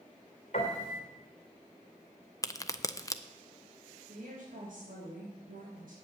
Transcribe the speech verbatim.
The years pass slowly.